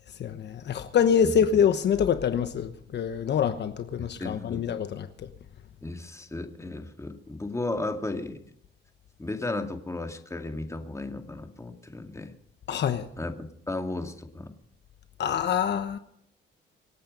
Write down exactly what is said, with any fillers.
ですよね。他に エスエフ でおすすめとかってあります？僕、ノーラン監督のしかあんまり見たことなくて。エスエフ、僕はやっぱりベタなところはしっかり見た方がいいのかなと思ってるんで、はい。やっぱスター・ウォーズとか、あ